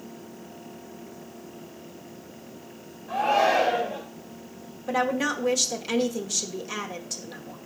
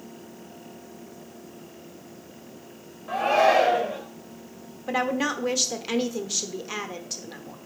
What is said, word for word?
But I would not wish that anything should be added to the memoir.